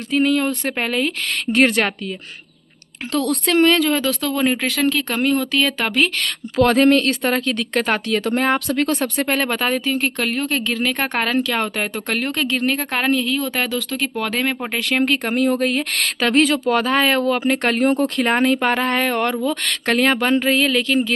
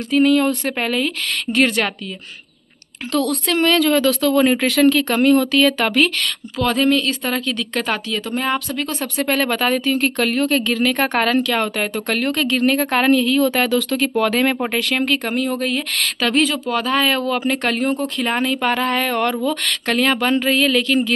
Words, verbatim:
निकलती नहीं है, उससे पहले ही गिर जाती है। तो उससे में जो है दोस्तों वो न्यूट्रिशन की कमी होती है, तभी पौधे में इस तरह की दिक्कत आती है। तो मैं आप सभी को सबसे पहले बता देती हूँ कि कलियों के गिरने का कारण क्या होता है। तो कलियों के गिरने का कारण यही होता है दोस्तों कि पौधे में पोटेशियम की कमी हो गई है, तभी जो पौधा है वो अपने कलियों को खिला नहीं पा रहा है और वो कलियाँ बन रही है लेकिन